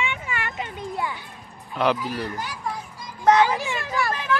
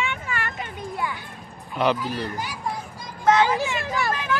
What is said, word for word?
आप भी ले लो।